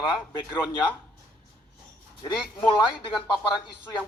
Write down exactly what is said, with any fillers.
backgroundnya. Jadi mulai dengan paparan isu yang